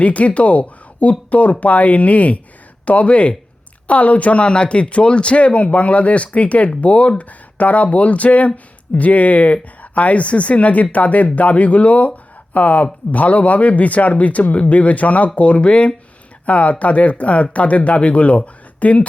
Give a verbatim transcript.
লিখিত উত্তর পাইনি। তবে আলোচনা নাকি চলছে এবং বাংলাদেশ ক্রিকেট বোর্ড তারা বলছে যে আইসিসি নাকি তাদের দাবিগুলো ভালোভাবে বিচার বিবেচনা করবে তাদের তাদের দাবিগুলো। কিন্তু